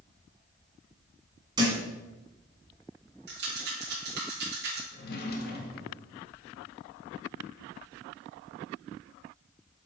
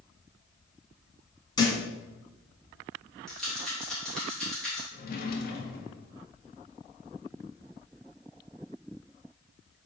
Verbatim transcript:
(no speech)